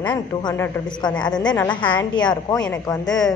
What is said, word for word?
Two hundred ருபீஸ்க்கு வந்து அது வந்து நல்லா ஹேண்டியாக இருக்கும். எனக்கு வந்து